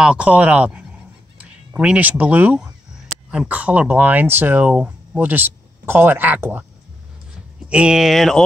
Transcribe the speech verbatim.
I'll call it a greenish blue. I'm colorblind, so we'll just call it aqua. And